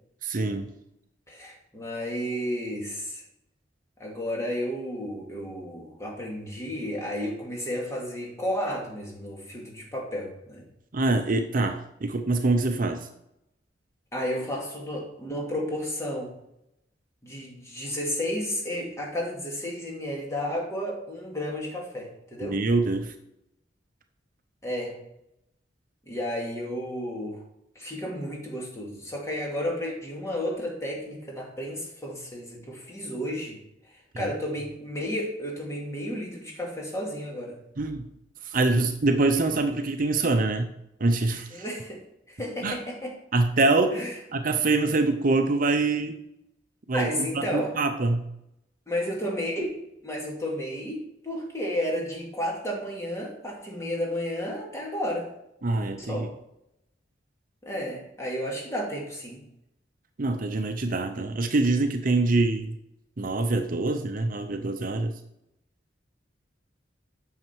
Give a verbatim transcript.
Sim. Mas agora eu, eu aprendi, aí eu comecei a fazer colado mesmo, no filtro de papel, né? Ah, e- tá. E co- mas como que você faz? Aí eu faço no- numa proporção de dezesseis, e- a cada dezesseis mililitros da água, um grama de café, entendeu? Meu Deus. É, e aí eu... Fica muito gostoso. Só que aí agora eu aprendi uma outra técnica na prensa francesa que eu fiz hoje. Cara, eu tomei meio, eu tomei meio litro de café sozinho agora. Hum. Aí depois, depois você não sabe por que que tem insônia, né? Mentira. Até o, a cafeína sair do corpo vai, vai Mas comprar por então, papa. mas eu tomei, mas eu tomei porque era de quatro da manhã, quatro e meia da manhã até agora. Ah, é terrível. Só. É, aí eu acho que dá tempo sim. Não, tá de noite dá, tá? Acho que dizem que tem de nove a doze, né? Nove a doze horas.